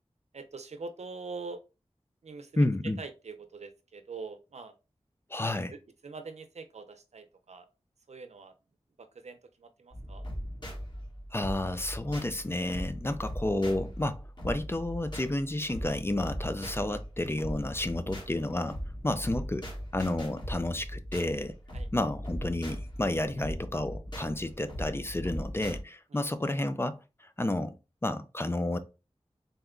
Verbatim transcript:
えっと、仕事に結うんうびつけたん。いっていうことですけど、まあ、いつはい。いつまでに成果を出したいとか、そういうのは漠然と決まっていますか？ああ、そうですね。なんかこう、まあ、割と自分自身が今携わってるような仕事っていうのが、まあ、すごく、あの、楽しくて、はい。まあ、本当に、まあ、やりがいとかを感じてたりするので、まあ、うん。そこら辺は、あの、まあ、可能